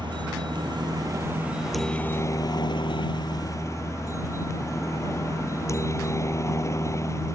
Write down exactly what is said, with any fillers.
(no speech)